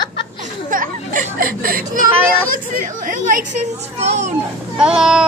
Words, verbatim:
Mommy looks, it likes his phone. Hello.